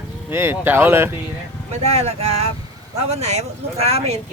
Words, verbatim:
นี่แจ๋วเลยไม่ได้ละครับถ้าวันไหนลูกค้าไม่เห็น